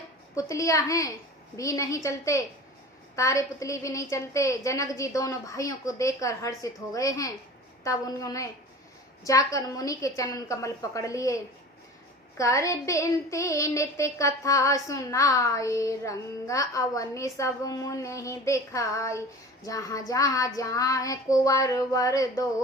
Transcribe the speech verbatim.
पुतलियां हैं भी नहीं चलते, तारे पुतली भी नहीं चलते। जनक जी दोनों भाइयों को देखकर हर्षित हो गए हैं। तब उन्होंने जाकर मुनि के चरण कमल पकड़ लिए। कर बिनती नित कथा सुनाए, रंग अवनि सब मुनि दिखाई। जहाँ जहाँ जाए कुंवर वर दो